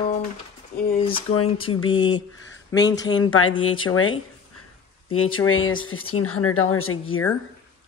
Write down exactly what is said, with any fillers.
home is going to be maintained by the H O A. The H O A is fifteen hundred dollars a year